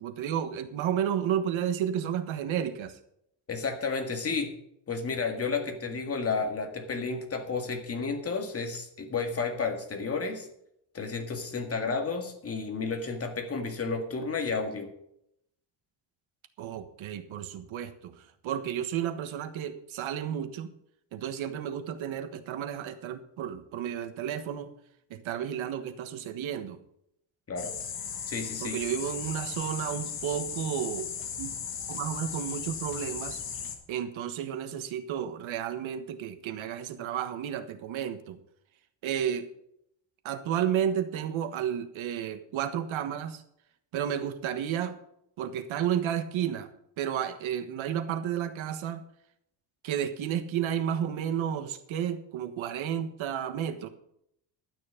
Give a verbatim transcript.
Como te digo, eh, más o menos uno podría decir que son hasta genéricas. Exactamente, sí. Pues mira, yo la que te digo, la, la T P-Link Tapose quinientos es Wi-Fi para exteriores, trescientos sesenta grados y mil ochenta p con visión nocturna y audio. Ok, por supuesto, porque yo soy una persona que sale mucho, entonces siempre me gusta tener, estar manejando, estar por, por medio del teléfono, estar vigilando qué está sucediendo, Claro. Sí, sí, porque yo sí. vivo en una zona un poco, más o menos con muchos problemas, entonces yo necesito realmente que, que me hagas ese trabajo. Mira, te comento, eh, actualmente tengo al- eh, cuatro cámaras, pero me gustaría, porque está una en cada esquina, pero hay, eh, no hay una parte de la casa que de esquina a esquina hay más o menos, ¿qué? Como cuarenta metros.